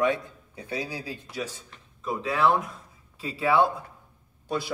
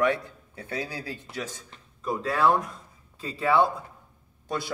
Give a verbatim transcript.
right? If anything, they can just go down, kick out, push